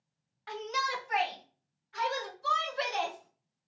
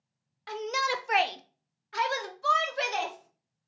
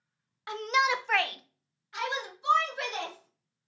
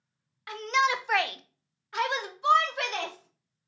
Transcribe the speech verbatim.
I'm not afraid. I was born for this.